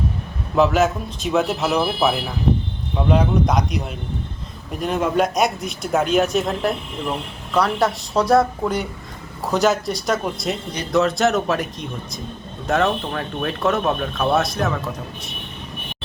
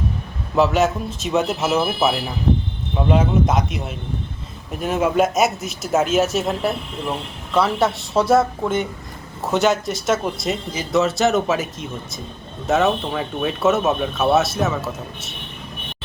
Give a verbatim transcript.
বাবলা এখন চিবাতে ভালোভাবে পারে না, বাবলার এখনও দাঁতই হয়নি, ওই জন্য বাবলা এক দৃষ্টে দাঁড়িয়ে আছে এখানটায় এবং কানটা সজাগ করে খোঁজার চেষ্টা করছে যে দরজার ওপারে কি হচ্ছে। দাঁড়াও, তোমরা একটু ওয়েট করো, বাবলার খাওয়া আসলে আবার কথা বলছি।